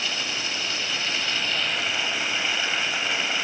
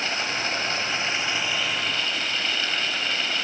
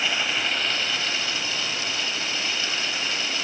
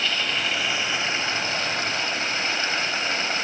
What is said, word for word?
(no speech)